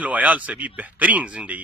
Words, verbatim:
Loyal से भी बेहतरीन जिंदगी।